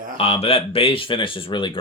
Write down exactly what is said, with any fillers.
Yeah. Um, but that beige finish is really great.